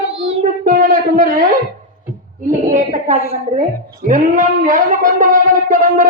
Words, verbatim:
ಇಲ್ಲಿಗೆ ಏತಕ್ಕಾಗಿ ಬಂದ್ರಿ? ನಿನ್ನನ್ನು ಎಳೆದುಕೊಂಡು ಹೋಗಲಿಕ್ಕೆ ಬಂದ್ರೆ